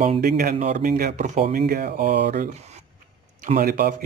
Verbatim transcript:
bounding है, norming है, performing है और हमारे पास